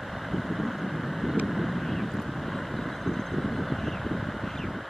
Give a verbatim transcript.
(no speech)